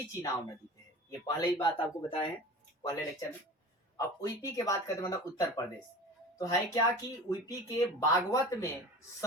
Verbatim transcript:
चिनाब नदी पे है। ये पहले ही बात आपको बताए हैं पहले लेक्चर में। अब यूपी के बात करते मतलब उत्तर प्रदेश, तो है क्या कि यूपी के बागवत में